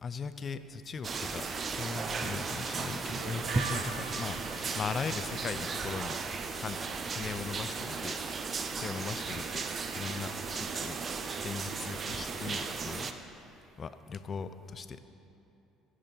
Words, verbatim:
アジア系、中国とか東南アジアとか、まあ、まあ、あらゆる世界のところに羽を伸ばしていく、手を伸ばしていく、いろんな地域の現実には旅行として